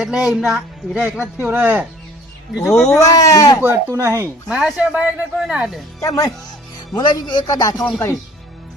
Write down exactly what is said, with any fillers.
એટલે એમના હીરા એકલા જ થયો રહે બીજું કોઈ અડતું નહીં મારા બાઈક ને કોઈ ના દે મુલાજી એક દાખલો કરી